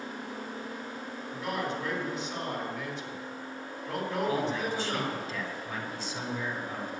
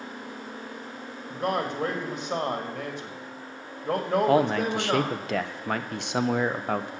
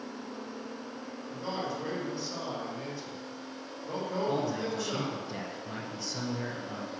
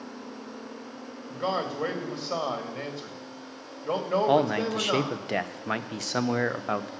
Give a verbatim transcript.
The guards wave them aside and answer, "Don't know All what's night, there the or shape not." of death might be somewhere about